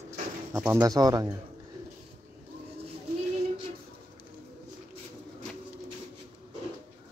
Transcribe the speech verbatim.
delapan belas orang ya.